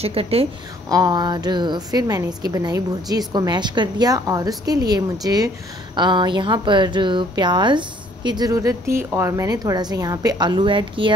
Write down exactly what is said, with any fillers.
कटे और फिर मैंने इसकी बनाई भुर्जी, इसको मैश कर दिया। और उसके लिए मुझे यहाँ पर प्याज की ज़रूरत थी और मैंने थोड़ा सा यहाँ पे आलू ऐड किया।